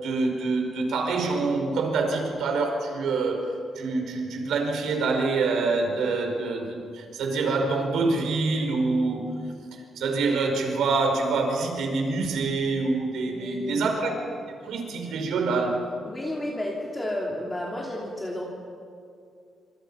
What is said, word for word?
de de de ta région. Comme tu as dit tout à l'heure, tu, heu, tu tu tu planifiais d'aller, heu, de de de c'est-à-dire, heu, dans d'autres villes ou c'est-à-dire, heu, tu vas tu vas visiter des musées ou des des des attractivités touristiques régionales. Oui, oui, bah, écoute, heu, bah, moi j'habite dans